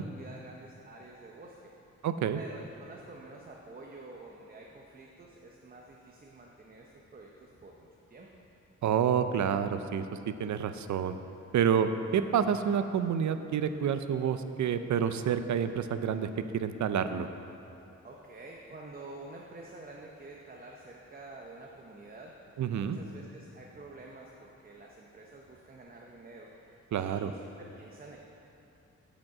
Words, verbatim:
grandes áreas de bosque. Okey. Pero en zonas con menos apoyo o donde hay conflictos es más difícil mantener estos proyectos por mucho tiempo. Oh, claro, sí, eso sí tienes razón. Pero, ¿qué pasa si una comunidad quiere cuidar su bosque, pero cerca hay empresas grandes que quieren talarlo? Ok, cuando una empresa grande quiere talar cerca de una comunidad, muchas Ujú, veces hay problemas porque las empresas buscan ganar dinero y no claro. siempre piensan